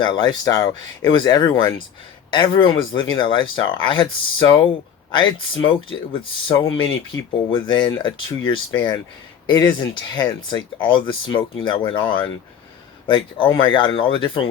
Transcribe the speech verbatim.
that lifestyle. It was everyone's. Everyone was living that lifestyle. I had so I had smoked with so many people within a two year span. It is intense, like all the smoking that went on. Like, oh my God, and all the different